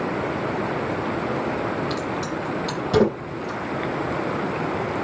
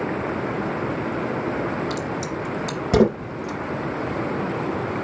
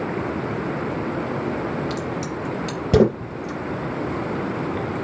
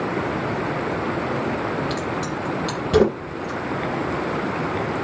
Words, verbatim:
(no speech)